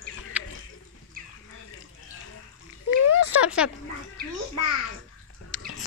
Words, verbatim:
Stop, stop.